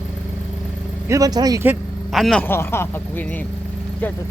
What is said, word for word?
일반 차량이 이렇게 안 나와 고객님.